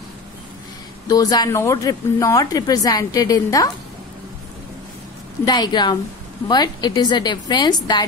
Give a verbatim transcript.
Those are not, not represented in the diagram, but it is a difference that